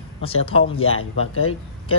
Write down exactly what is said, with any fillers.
nó sẽ thon dài và cái cái